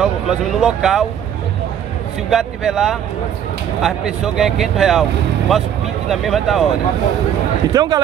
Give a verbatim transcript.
Nós vamos no local, se o gato estiver lá, a pessoa ganha quinhentos reais. Faço pique na mesma da hora. Então, galera.